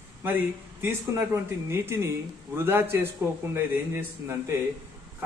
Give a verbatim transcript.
మరి తీసుకున్నటువంటి నీటిని వృధా చేసుకోకుండా ఇది ఏం చేస్తుందంటే